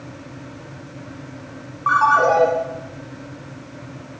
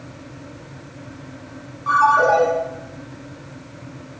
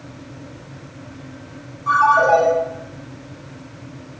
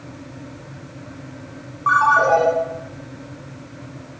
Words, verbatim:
(no speech)